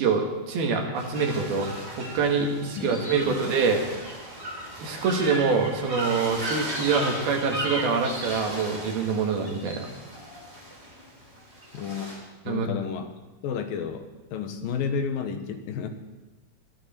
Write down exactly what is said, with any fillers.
知識を常に集めること、国会に知識を集めることで、少しでもその数式が国会から姿を現したら、もう自分のものだみたいな。うん、だからまあ、そうだけど、多分そのレベルまでいけてない。